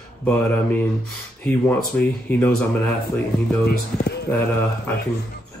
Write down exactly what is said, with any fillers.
But I mean, he wants me. He knows I'm an athlete, and he knows that uh, I can